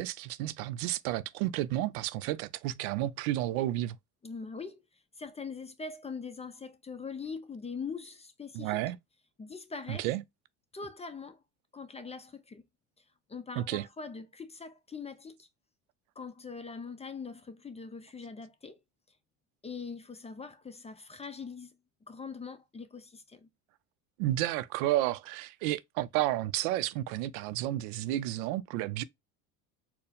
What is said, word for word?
Est-ce qui finissent par disparaître complètement parce qu'en fait, elles trouvent carrément plus d'endroits où vivre. Ben oui, certaines espèces comme des insectes reliques ou des mousses spécifiques Ouais, disparaissent OK, totalement quand la glace recule. On parle OK. parfois de cul-de-sac climatique quand euh, la montagne n'offre plus de refuge adapté. Et il faut savoir que ça fragilise grandement l'écosystème. D'accord et en parlant de ça, est-ce qu'on connaît par exemple des exemples où la